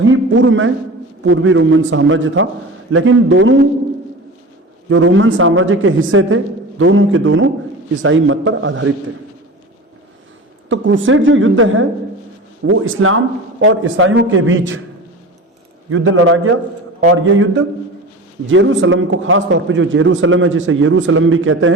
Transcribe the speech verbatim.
वहीं पूर्व में पूर्वी रोमन साम्राज्य था, लेकिन दोनों जो रोमन साम्राज्य के हिस्से थे दोनों के दोनों ईसाई मत पर आधारित थे। तो क्रूसेड जो युद्ध है वो इस्लाम और ईसाइयों के बीच युद्ध लड़ा गया, और ये युद्ध जेरूसलम को, खास तौर पे जो जेरूसलम है जिसे यरूशलेम भी कहते हैं,